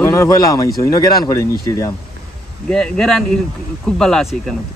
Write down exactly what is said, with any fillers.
মনের পয়লা আমাইছো ইনো গেরান করে নি স্টেডিয়াম গেরান খুব ভালো আছে এখানে